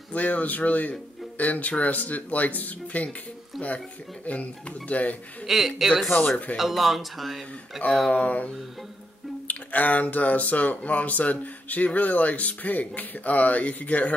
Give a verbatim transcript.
Leah was really interested, liked pink back in the day. It, it the was color pink. A long time ago. Um, and uh, so Mom said she really likes pink. Uh, you could get her